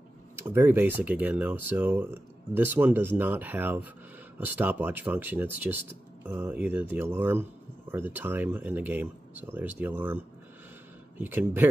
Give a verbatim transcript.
Very basic again though. So this one does not have a stopwatch function. It's just uh, either the alarm or the time in the game. So there's the alarm. You can barely